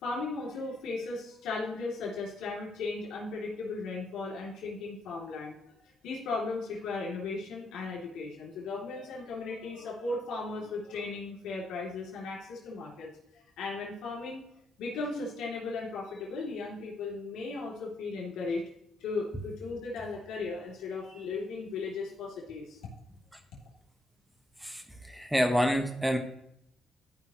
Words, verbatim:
Farming also faces challenges such as climate change, unpredictable rainfall, and shrinking farmland. These problems require innovation and education. So, governments and communities support farmers with training, fair prices, and access to markets. And when farming becomes sustainable and profitable, young people may also feel encouraged to, to choose it as a career instead of leaving villages for cities. Yeah, one um,